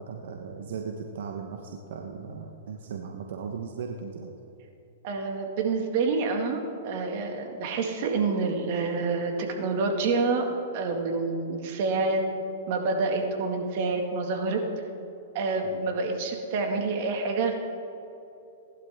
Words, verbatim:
آآ زادت التعب النفسي بتاع الإنسان عامةً أو بالنسبة لِك أنتِ قصدي؟ آآ بالنسبة لي أنا آآ باحس إن التكنولوجيا آآ من ساعة ما بدأت ومن ساعة ما ظهرت آآ ما بقِتش بتعمل لي أي حاجة